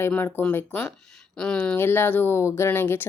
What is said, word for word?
Fry ಮಾಡ್ಕೊಬೇಕು. ಎಲ್ಲದು ಒಗ್ಗರಣೆಗೆ